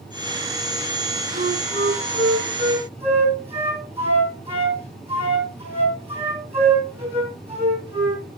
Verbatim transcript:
(no speech)